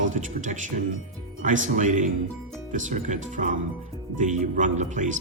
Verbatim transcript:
voltage protection, isolating the circuit from the run replace